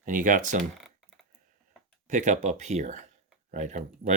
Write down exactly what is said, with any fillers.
and you got some pickup up here, right, right